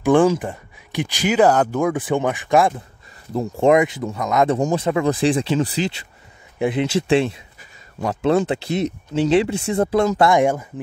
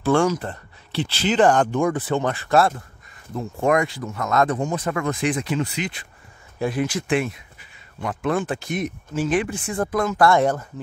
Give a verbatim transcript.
planta que tira a dor do seu machucado, de um corte, de um ralado. Eu vou mostrar para vocês aqui no sítio que a gente tem uma planta que ninguém precisa plantar ela.